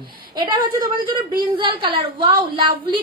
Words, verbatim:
এটা হচ্ছে তোমাদের জন্য ব্রিনজাল কালার। Wow lovely